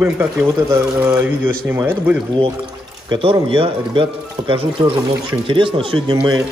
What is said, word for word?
Как я вот это э, видео снимаю, это будет влог, в котором я, ребят, покажу тоже много чего интересного. Сегодня мы